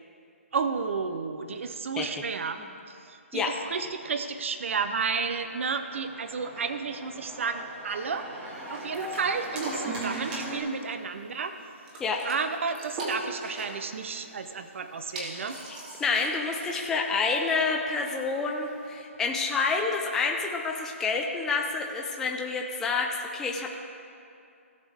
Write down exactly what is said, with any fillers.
Oh, die ist so schwer. Die ja. ist richtig, richtig schwer, weil, ne, die, also eigentlich muss ich sagen, alle auf jeden Fall im Zusammenspiel miteinander. Ja. Aber das darf ich wahrscheinlich nicht als Antwort auswählen, ne? Nein, du musst dich für eine Person entscheiden. Das Einzige, was ich gelten lasse, ist, wenn du jetzt sagst, okay, ich habe